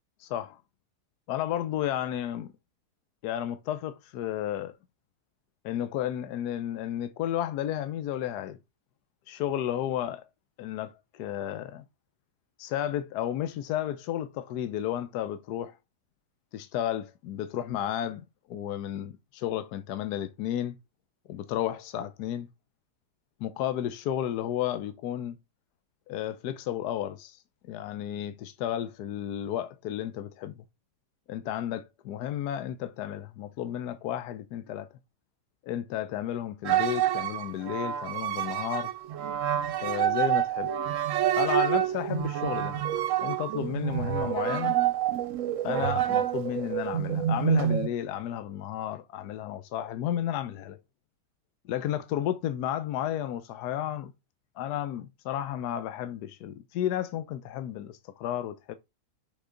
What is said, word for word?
صح. وانا برضو يعني يعني متفق في ان كو- ان ان ان كل واحده ليها ميزه وليها عيب. الشغل اللي هو انك آه، ثابت او مش ثابت، الشغل التقليدي اللي هو انت بتروح تشتغل، بتروح ميعاد ومن شغلك من تمانية ل اتنين وبتروح الساعه اتنين، مقابل الشغل اللي هو بيكون فليكسبل اورز، يعني تشتغل في الوقت اللي انت بتحبه. انت عندك مهمة انت بتعملها، مطلوب منك واحد اتنين تلاتة، انت تعملهم في البيت، تعملهم بالليل، تعملهم بالنهار، آه، زي ما تحب. انا عن نفسي احب الشغل ده. انت تطلب مني مهمة معينة، انا مطلوب مني ان انا اعملها، اعملها بالليل، اعملها بالنهار، اعملها انا وصاحي، المهم ان انا اعملها لك. لكن انك تربطني بميعاد معين وصحيان، انا بصراحة ما بحبش ال... في ناس ممكن تحب الاستقرار وتحب